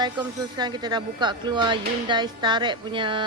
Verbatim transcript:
Assalamualaikum, suskan kita dah buka keluar Hyundai Starex punya